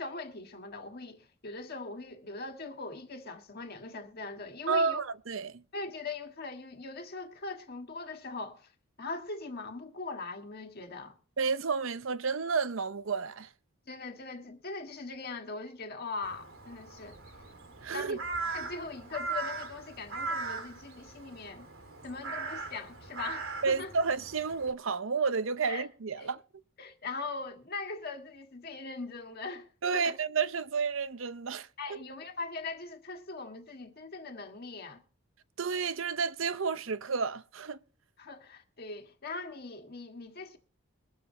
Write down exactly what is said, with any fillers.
送问题什么的，我会有的时候我会留到最后一个小时或两个小时这样做，因为有、哦、对，我有觉得有可能有有的时候课程多的时候，然后自己忙不过来，有没有觉得？没错没错，真的忙不过来。真的真的真的就是这个样子，我就觉得哇，真的是，当你在最后一刻做那个东西，感动在你的自己心里面，怎么都不想，是吧？没错，心无旁骛的就开始写了。然后那个时候自己是最认真的。对，真的是最认真的。哎，有没有发现，那就是测试我们自己真正的能力啊？对，就是在最后时刻。对，然后你你你在学